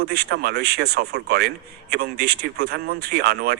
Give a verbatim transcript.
উপদেষ্টা মালয়েশিয়া সফর করেন এবং দেশটির প্রধানমন্ত্রী আনোয়ার